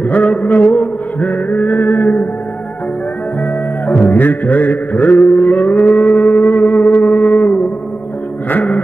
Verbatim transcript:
Have no shame. You take true love and